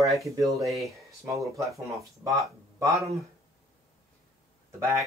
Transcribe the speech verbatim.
Or I could build a small little platform off the bot bottom, the back,